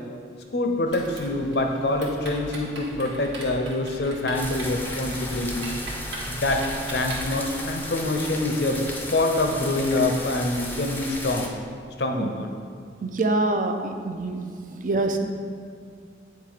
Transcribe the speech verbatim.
School protects you, but college trains you to protect uh, yourself, handle responsibility. That transform- transformation is a part of growing up and becoming strong, stronger one. Yeah, y- yes.